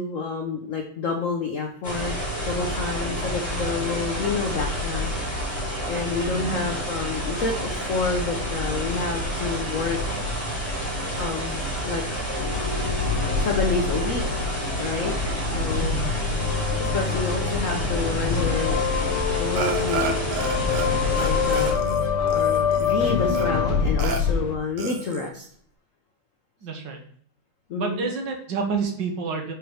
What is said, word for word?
um, like double the effort double time so that there will be no backlash and we don't have um, instead of four that uh, we have to work um, like seven days a week, right? So of course we also have to render work like uh, leave as well and also uh, we need to rest. That's right. But Mm-hmm. isn't it Japanese people are the